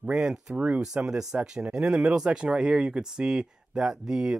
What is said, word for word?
ran through some of this section. And in the middle section right here, you could see that the